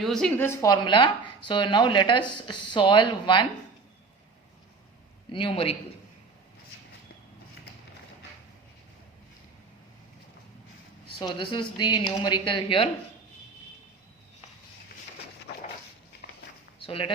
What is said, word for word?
Using this formula, so now let us solve one numerical. So this is the numerical here. So let us